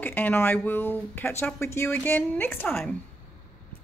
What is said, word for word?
and I will catch up with you again next time.